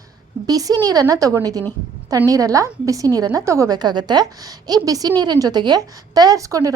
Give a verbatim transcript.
ಬಿಸಿ ನೀರನ್ನು ತೊಗೊಂಡಿದ್ದೀನಿ, ತಣ್ಣೀರಲ್ಲ ಬಿಸಿ ನೀರನ್ನು ತೊಗೋಬೇಕಾಗತ್ತೆ. ಈ ಬಿಸಿ ನೀರಿನ ಜೊತೆಗೆ ತಯಾರಿಸ್ಕೊಂಡಿರೋ